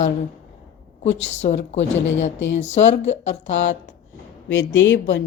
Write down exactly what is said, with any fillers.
और कुछ स्वर्ग को चले जाते हैं। स्वर्ग अर्थात वे देव बन